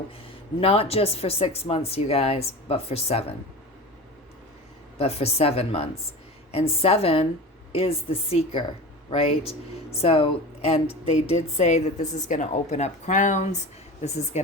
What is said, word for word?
Not just for six months, you guys, but for seven. But for seven months. And seven is the seeker, right? So, and they did say that this is going to open up crowns. This is going